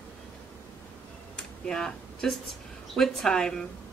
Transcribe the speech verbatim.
Yeah, just with time